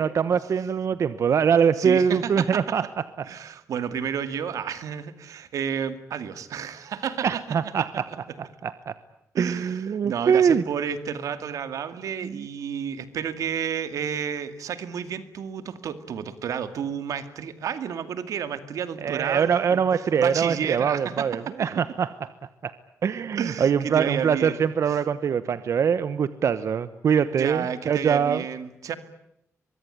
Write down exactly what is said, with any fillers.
Estamos despidiendo al mismo tiempo. Dale, dale despide sí. primero. Bueno, primero yo. Ah, eh, adiós. No, gracias por este rato agradable y espero que eh, saques muy bien tu, doctor, tu doctorado, tu maestría. Ay, yo no me acuerdo qué era, maestría, doctorado. Es eh, una, una maestría, es una maestría. Va bien, va bien. Oye, un, plan, un placer bien. Siempre hablar contigo, Pancho, ¿eh? Un gustazo. Cuídate. Ya, que chao, te chao. Bien. Chao.